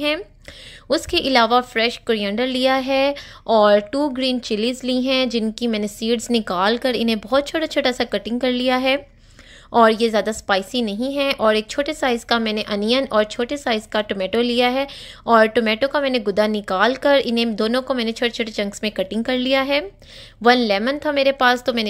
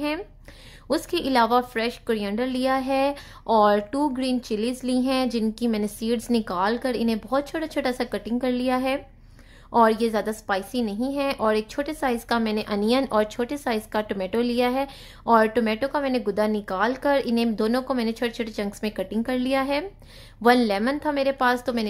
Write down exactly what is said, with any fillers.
हैं। उसके अलावा फ्रेश कोरिएंडर लिया है और टू ग्रीन चिलीज़ ली हैं जिनकी मैंने सीड्स निकाल कर इन्हें बहुत छोटा छोटा सा कटिंग कर लिया है और ये ज़्यादा स्पाइसी नहीं है। और एक छोटे साइज़ का मैंने अनियन और छोटे साइज़ का टोमेटो लिया है और टोमेटो का मैंने गुदा निकाल कर इन्हें दोनों को मैंने छोटे छोटे चंक्स में कटिंग कर लिया है। वन लेमन था मेरे पास तो मैंने